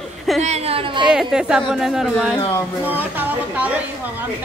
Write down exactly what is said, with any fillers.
No es normal. Este sapo no es normal. No, estaba botado, hijo.